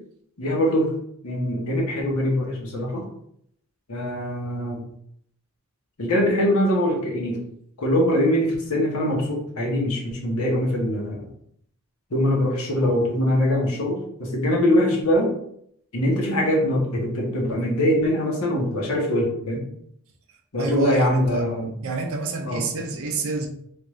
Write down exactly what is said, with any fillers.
ليها برضو يعني جانب حلو وجانب وحش بصراحه. آه الجانب الحلو ده زي ما بقول لك يعني كلهم قريبين مني في السن، فانا مبسوط عادي، مش مش متضايق وانا في ال- طول ما انا بروح الشغل او طول ما انا راجع من الشغل. بس الجانب الوحش بقى ان انت في حاجات ما بت- بت- بتبقى متضايق منها مثلا وما بتبقاش عارف تقولها، فاهم؟ لا تقول ايوه لا يا ايوه، عم انت ده. يعني انت مثلا ايه اه السيلز ايه السيلز